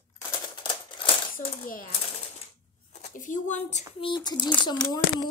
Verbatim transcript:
So yeah, if you want me to do some more and more